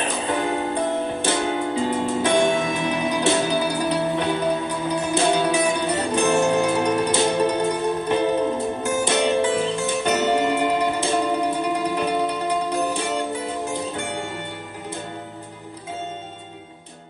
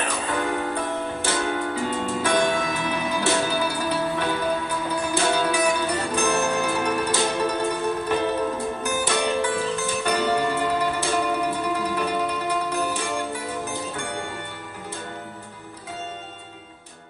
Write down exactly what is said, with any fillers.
(no speech)